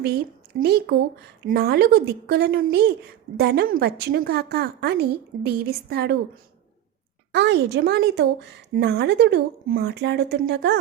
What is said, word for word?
నీకు నాలుగు దిక్కుల నుండి ధనం వచ్చునుగాక అని దీవిస్తాడు. ఆ యజమానితో నారదుడు మాట్లాడుతుండగా